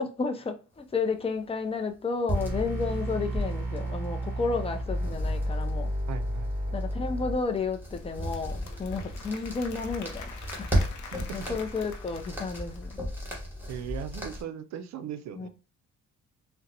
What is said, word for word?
そうそう。それで喧嘩になると、もう全然演奏できないんですよ。もう心が一つじゃないからもう。はいはい。なんかテンポ通り打ってても、もうなんか全然ダメみたいな。そうすると悲惨ですね。えー、いや、それそれ絶対悲惨ですよね。